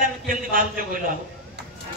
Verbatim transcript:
केमती बात कह